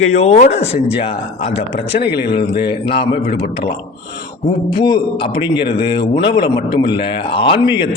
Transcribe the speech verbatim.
யோடு செஞ்சால் அந்த பிரச்சனைகளிலிருந்து நாம் விடுபட்டுறலாம். உப்பு அப்படிங்கிறது உணவில் மட்டும் இல்லை, ஆன்மீகத்தில்